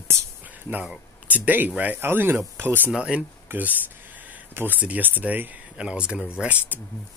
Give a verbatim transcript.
Now, today, right, I wasn't gonna post nothing because I posted yesterday and I was gonna rest,